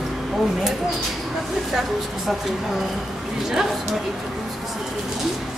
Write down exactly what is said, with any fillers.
Oh merde. Ça, je pense que c'est déjà.